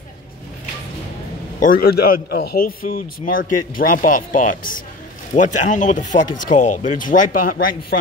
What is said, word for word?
Or, or a, a Whole Foods Market drop-off box. What? I don't know what the fuck it's called, but it's right behind, right in front.